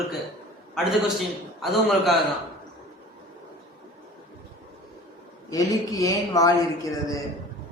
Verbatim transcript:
அடுத்த கொஸ்டின், அது உங்களுக்காக தான். எலிக்கு ஏன் வால் இருக்கிறது?